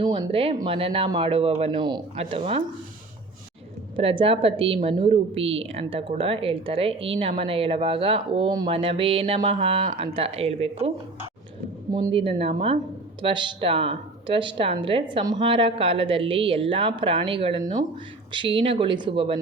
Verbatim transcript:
ಮನು ಅಂದರೆ ಮನನ ಮಾಡುವವನು ಅಥವಾ ಪ್ರಜಾಪತಿ ಮನುರೂಪಿ ಅಂತ ಕೂಡ ಹೇಳ್ತಾರೆ. ಈ ನಾಮನ ಹೇಳುವಾಗ ಓಂ ಮನವೇ ನಮಃ ಅಂತ ಹೇಳಬೇಕು. ಮುಂದಿನ ನಾಮ ತ್ವಷ್ಟ. ತ್ವಷ್ಟ ಅಂದರೆ ಸಂಹಾರ ಕಾಲದಲ್ಲಿ ಎಲ್ಲ ಪ್ರಾಣಿಗಳನ್ನು ಕ್ಷೀಣಗೊಳಿಸುವವನು.